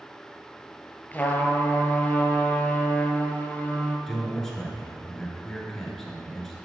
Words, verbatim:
Do not watch that. There are clear caps on the edges.